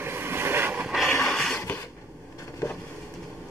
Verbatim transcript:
(no speech)